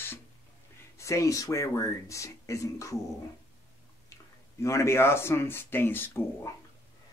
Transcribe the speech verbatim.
Saying swear words isn't cool. You want to be awesome? Stay in school.